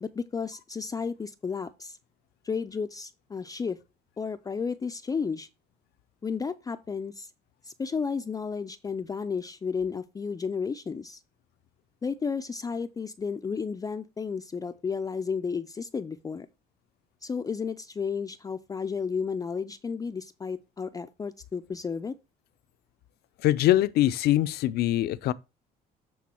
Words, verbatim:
but because societies collapse, trade routes uh, shift, or priorities change. When that happens, specialized knowledge can vanish within a few generations. Later, societies then reinvent things without realizing they existed before. So, isn't it strange how fragile human knowledge can be despite our efforts to preserve it? Fragility seems to be a